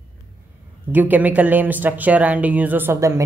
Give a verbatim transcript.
Give chemical name, structure and uses of the